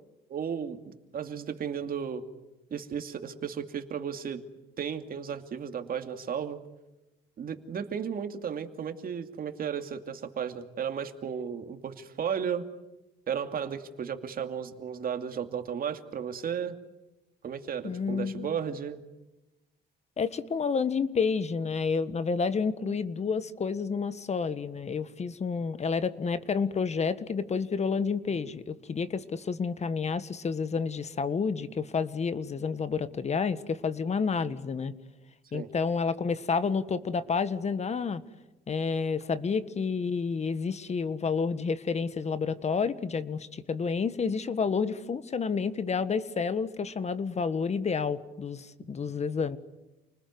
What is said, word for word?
Ou, às vezes, dependendo, esse, esse- essa pessoa que fez para você tem, tem os arquivos da página salvo. De- depende muito também como é que, como é que era essa, essa página. Era mais tipo um, um portfólio? Era uma parada que tipo, já puxava uns, uns dados de auto- automático para você? Como é que era? Tipo um Hum. dashboard? É tipo uma landing page, né? Eu, na verdade, eu incluí duas coisas numa só ali, né? Eu fiz um, ela era, na época era um projeto que depois virou landing page. Eu queria que as pessoas me encaminhassem os seus exames de saúde, que eu fazia, os exames laboratoriais, que eu fazia uma análise, né? Sim. Então, ela começava no topo da página dizendo, ah, é, sabia que existe o valor de referência de laboratório, que diagnostica a doença, e existe o valor de funcionamento ideal das células, que é o chamado valor ideal dos, dos exames.